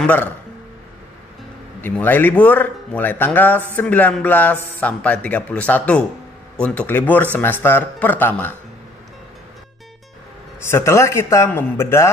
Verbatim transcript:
Dimulai libur mulai tanggal sembilan belas sampai tiga puluh satu untuk libur semester pertama. Setelah kita membedah